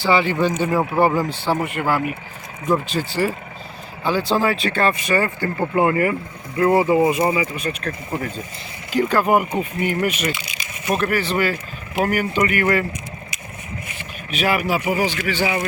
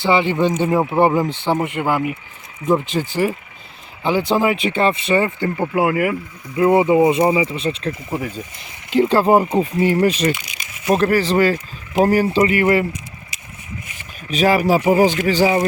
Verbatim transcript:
sali będę miał problem z samosiewami gorczycy, ale co najciekawsze, w tym poplonie było dołożone troszeczkę kukurydzy. Kilka worków mi myszy pogryzły, pomiętoliły, ziarna porozgryzały.